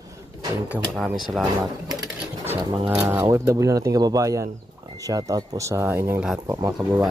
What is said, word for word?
Thank you, maraming salamat sa mga O F W nating kababayan. Shout out po sa inyong lahat po mga kababayan.